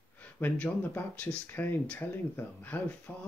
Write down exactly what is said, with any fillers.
When John the Baptist came telling them how far